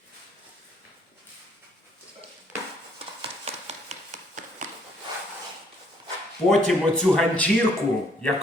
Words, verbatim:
Потім оцю ганчірку, яка